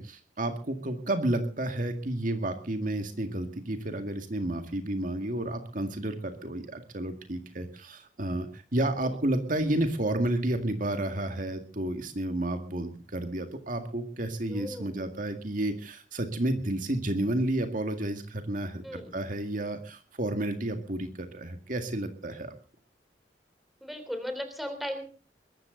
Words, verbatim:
आपको कब कब लगता है कि ये वाक़ई में इसने गलती की, फिर अगर इसने माफ़ी भी माँगी और आप कंसिडर करते हो यार चलो ठीक है। अ, या आपको लगता है ये ने फ़ॉर्मेलिटी अब निभा रहा है तो इसने माफ़ बोल कर दिया, तो आपको कैसे ये समझ आता है कि ये सच में दिल से जेन्युइनली अपोलोजाइज़ करना है करता है या फ़ॉर्मेलिटी अब पूरी कर रहा है? कैसे लगता है आपको? बिल्कुल, मतलब सम टाइम